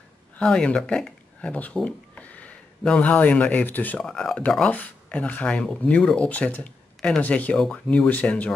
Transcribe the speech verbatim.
Haal je hem er, kijk, hij was groen. Dan haal je hem er even tussen eraf en dan ga je hem opnieuw erop zetten. En dan zet je ook nieuwe sensor.